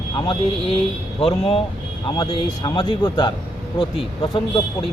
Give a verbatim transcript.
আমাদের এই ধর্ম আমাদের এই সামাজিকতার প্রতি প্রচণ্ড পরি